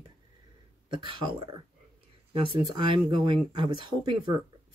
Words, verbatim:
the color. Now, since I'm going, I was hoping for